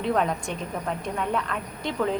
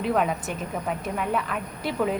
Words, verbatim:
മുടി വളർച്ചയ്ക്കൊക്കെ പറ്റിയ നല്ല അടിപൊളി